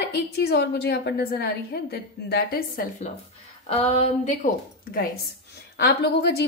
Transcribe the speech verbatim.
एक चीज और मुझे यहाँ पर नजर आ रही है, दैट इज सेल्फ लव। देखो गाइस, आप लोगों का